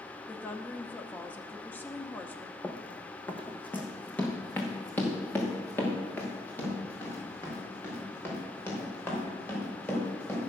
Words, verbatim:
the thundering footfalls of the pursuing horseman.